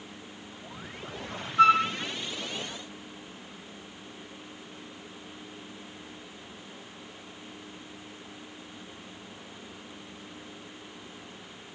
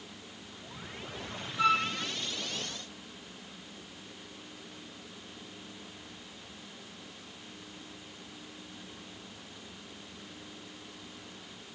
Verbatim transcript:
(no speech)